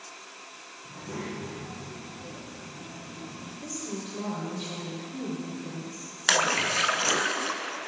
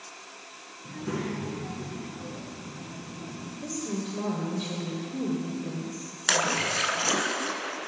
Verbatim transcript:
This seems more mutually appealing than its successor.